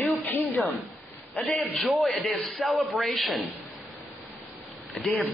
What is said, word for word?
new kingdom, a day of joy, a day of celebration, a day of